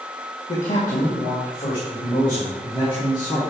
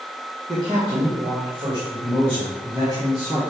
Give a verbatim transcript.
The captain walked first with Moser, a veteran sergeant.